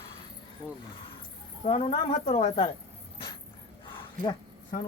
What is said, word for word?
સોનું નામ હતો હોય તારે જા સોનું